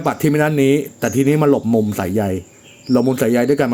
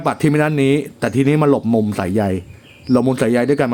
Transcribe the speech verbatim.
ปัดที่ด้านนี้แต่ทีนี้มาหลบมุมสายใยหลบมุมสายใยด้วยกัน